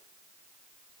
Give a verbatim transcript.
(no speech)